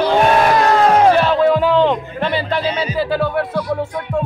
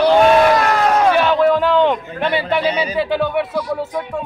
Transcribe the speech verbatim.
¡Oh! Ya, huevonao. Lamentablemente te lo verso con los sueltos.